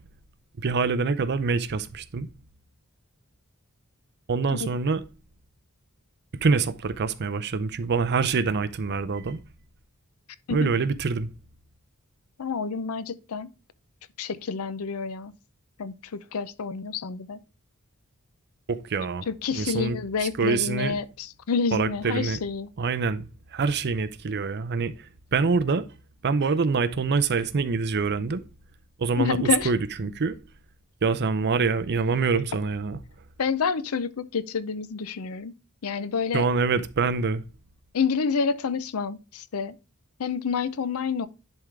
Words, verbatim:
Bir halledene kadar mage kasmıştım. Ondan sonra bütün hesapları kasmaya başladım. Çünkü bana her şeyden item verdi adam. Öyle öyle bitirdim. Ama oyunlar cidden çok şekillendiriyor ya. Yani çocuk yaşta oynuyorsan bir de. Çok ya. Çok kişiliğini, İnsanın psikolojisini, zevklerini, psikolojini, her karakterini, şeyi. aynen her şeyini etkiliyor ya. Hani ben orada, ben bu arada Night Online sayesinde İngilizce öğrendim. O zamanlar Ben de Usko'ydu çünkü. Ya sen var ya, inanamıyorum sana ya. benzer bir çocukluk geçirdiğimizi düşünüyorum. Yani Şu böyle an evet, ben de. İngilizceyle tanışmam işte. Hem bu Night Online